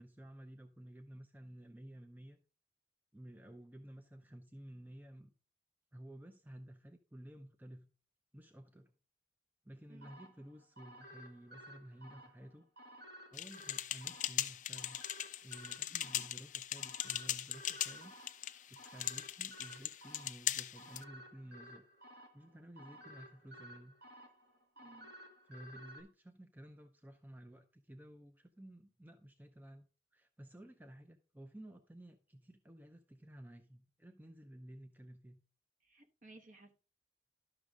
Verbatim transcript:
الثانوية العامة دي لو كنا جبنا مثلا مية من مية، م- أو جبنا مثلا خمسين من مية، هو بس هتدخلك كلية مختلفة مش أكتر. لكن اللي هجيب فلوس واللي هي مثلا هينجح في حياته هو اللي هيبقى نفسه ينجح فعلا. النجاح مش بالدراسة خالص، إن هو الدراسة فعلا بتخليكي ازاي تكوني موظفة، برنامج تكوني موظفة، مش بتعلمك ازاي يكون معاكي فلوس عموما. فبالنسبة لي اكتشفنا الكلام ده بصراحة مع الوقت كده، وشايف إن لأ مش نهاية العالم. بس أقول لك على حاجة، هو في نقط تانية كتير أوي عايز أفتكرها معاكي، إيه رأيك ننزل بالليل نتكلم فيها؟ ماشي، حاسة.